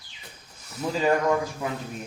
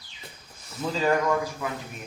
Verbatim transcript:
मुझे लगा और कुछ पॉइंट भी है।